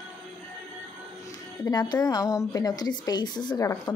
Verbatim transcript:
ഇതിനകത്ത് പിന്നെ ഒത്തിരി സ്പേസസ് കിടക്കുന്ന